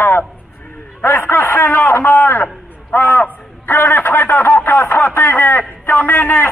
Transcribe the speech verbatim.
Est-ce que c'est normal hein, que les frais d'avocat soient payés qu'un ministre